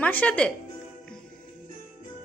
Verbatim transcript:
আমার সাথে